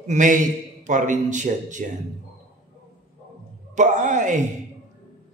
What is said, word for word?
May pa rin siya dyan. Bye!